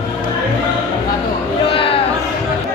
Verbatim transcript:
Satu.